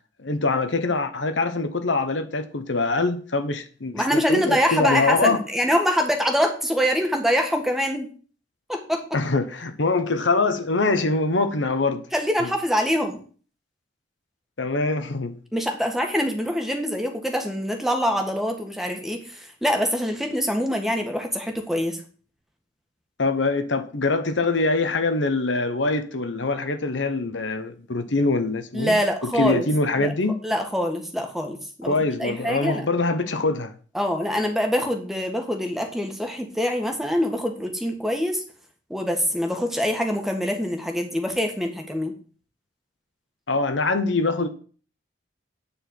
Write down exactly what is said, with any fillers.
انتوا على كده كده حضرتك عارف ان الكتله العضليه بتاعتكم بتبقى اقل، فمش ما احنا مش عايزين نضيعها بقى يا حسن، يعني هم حبه عضلات صغيرين هنضيعهم كمان. ممكن خلاص ماشي مقنع برضه، خلينا نحافظ عليهم. تمام. مش صحيح احنا مش بنروح الجيم زيكم كده عشان نطلع عضلات ومش عارف ايه، لا بس عشان الفتنس عموما يعني يبقى الواحد صحته كويسه. طب طب جربتي تاخدي اي حاجه من الوايت واللي هو الحاجات اللي هي البروتين والاسمه لا لا والكرياتين خالص، والحاجات لا دي؟ لا خالص لا خالص ما كويس باخدش اي برضه، حاجه، انا لا. برضه ما حبيتش اخدها. اه لا انا ب- باخد باخد الاكل الصحي بتاعي مثلا، وباخد بروتين كويس وبس، ما باخدش اي حاجه مكملات من الحاجات دي، وبخاف منها كمان. اه انا عندي باخد